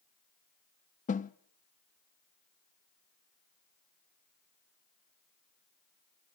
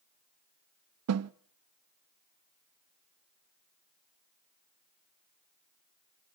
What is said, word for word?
(no speech)